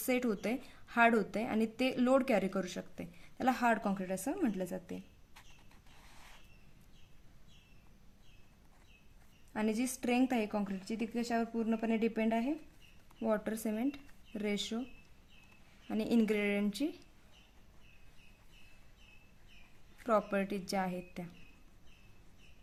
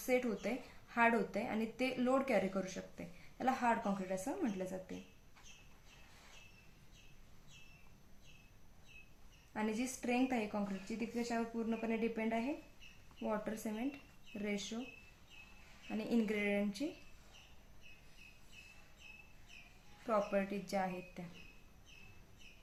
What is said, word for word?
Set होते, hard होते आणि ते लोड कॅरी करू शकते, त्याला हार्ड कॉन्क्रीट असं म्हटलं जाते. आणि जी स्ट्रेंथ आहे कॉन्क्रीटची ती कशावर पूर्णपणे डिपेंड आहे, वॉटर सिमेंट रेशो आणि इन्ग्रेडियंटची प्रॉपर्टीज ज्या आहेत त्या.